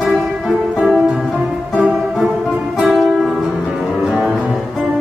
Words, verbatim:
(no speech)